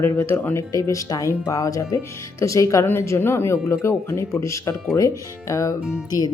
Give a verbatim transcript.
এর ভেতর অনেকটাই বেশ টাইম পাওয়া যাবে। তো সেই কারণের জন্য আমি ওগুলোকে ওখানেই পরিষ্কার করে দিয়ে দিই।